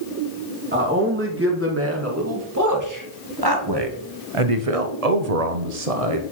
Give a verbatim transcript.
I only give the man a little push that way, and he fell over on the side.